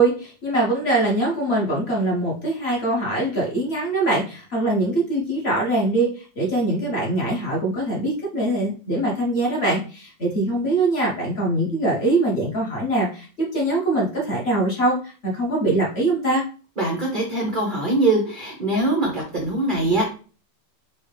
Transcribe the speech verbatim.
Nhưng mà vấn đề là nhóm của mình vẫn cần là một tới hai câu hỏi gợi ý ngắn đó bạn, hoặc là những cái tiêu chí rõ ràng đi, để cho những cái bạn ngại hỏi cũng có thể biết cách để để mà tham gia đó bạn. Vậy thì không biết đó nha, bạn còn những cái gợi ý mà dạng câu hỏi nào giúp cho nhóm của mình có thể đào sâu mà không có bị lặp ý không ta? Bạn có thể thêm câu hỏi như nếu mà gặp tình huống này á